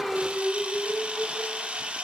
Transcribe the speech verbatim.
(no speech)